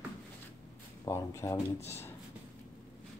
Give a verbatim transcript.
bottom cabinets.